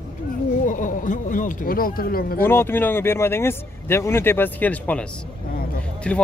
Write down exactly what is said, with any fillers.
o'n olti millionga bermadingiz, deb uni tepasida kelishib qolasiz.